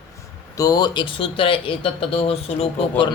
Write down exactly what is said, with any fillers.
तो एक सूत्र आहे, एतत् ततोः सुलूपो